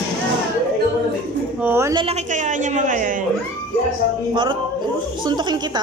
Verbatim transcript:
Oh, lalaki kaya niya mga yan. Or suntukin kita.